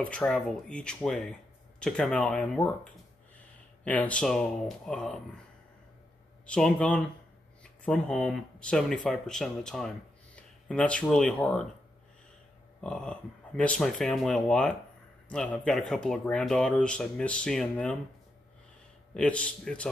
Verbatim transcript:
of travel each way to come out and work. And so, um, so I'm gone from home seventy-five percent of the time. And that's really hard. Uh, I miss my family a lot. Uh, I've got a couple of granddaughters. I miss seeing them. It's, it's a